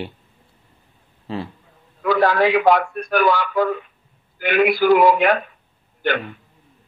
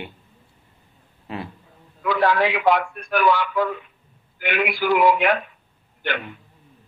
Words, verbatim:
note लाने के बाद से सर वहाँ पर ट्रेनिंग शुरू हो गया जब